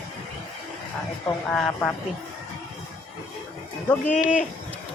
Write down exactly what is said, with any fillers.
uh, itong uh, puppy. Doggy!